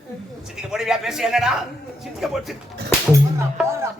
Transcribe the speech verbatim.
சித்திக்க போடுவியா பேசி என்னடா சித்திக்க போட்டு